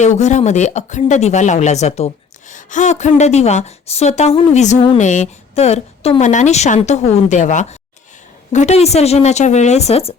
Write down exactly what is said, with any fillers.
देवघरामध्ये अखंड दिवा लावला जातो। हा अखंड दिवा स्वतःहून विझवू नये, तर तो मनाने शांत होऊन द्यावा। घटविसर्जनाच्या वेळेसच